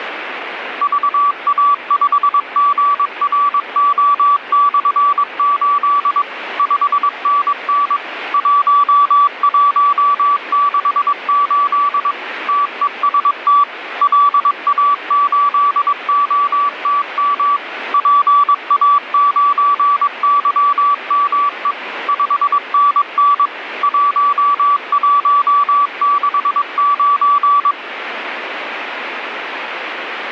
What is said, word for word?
(no speech)